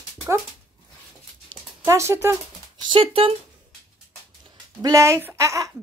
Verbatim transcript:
Kom. Daar zitten. Zitten. Blijf. Ah, ah.